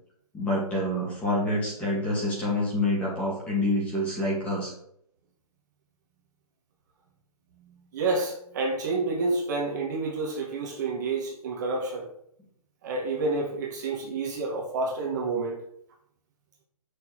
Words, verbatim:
but uh, forgets that the system is made up of individuals like us. Yes, and change begins when individuals refuse to engage in corruption, and even if it seems easier or faster in the moment.